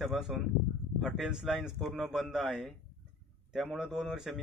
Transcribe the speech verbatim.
वर्षापासून hotels lines पूर्ण बंद आहे, त्यामुळे दोन वर्ष मी